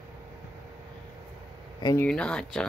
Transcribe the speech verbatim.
And you're not just